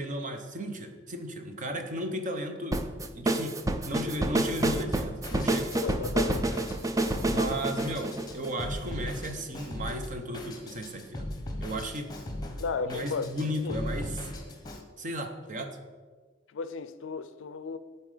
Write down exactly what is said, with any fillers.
Não mais. Sem mentira, sem mentira. Um cara que não tem talento, tipo assim, não chega, não chega nos dois anos. Mas, meu, eu acho que o Messi é sim mais talentoso que o dezessete sete anos. Eu acho que não, é mais concordo. bonito, é mais. Sei lá, tá ligado? Tipo assim, se tu, se tu